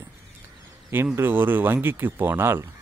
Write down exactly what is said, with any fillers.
இன்று ஒரு வங்கிக்கு போனால்